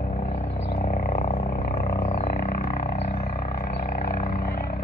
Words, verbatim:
(no speech)